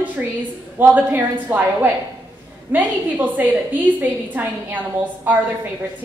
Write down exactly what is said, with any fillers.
trees while the parents fly away. Many people say that these baby tiny animals are their favorite too.